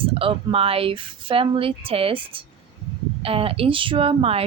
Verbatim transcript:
of my family taste and ensure my